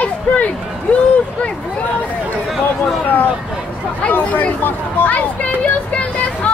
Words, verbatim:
Ice cream! You scream! One more time. Ice cream! Ice cream! You scream! That's all.